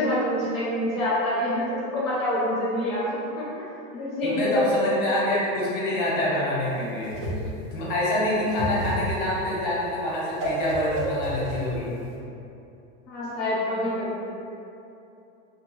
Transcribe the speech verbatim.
बात कुछ नहीं उनसे आता भी है ना तो तुमको पता होगा मुझे नहीं आता। मुझे एकदम जब नहीं समझ में आ गया कि कुछ भी नहीं आता है बनाने के लिए, तुम ऐसा नहीं कि खाना खाने के नाम पे जाके के बाहर से पिज्जा बर्गर मंगा लेती होगी। हाँ शायद कभी कभी।